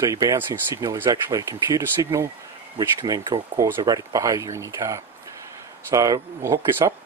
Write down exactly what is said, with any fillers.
the bouncing signal is actually a computer signal which can then cause erratic behaviour in your car. So we'll hook this up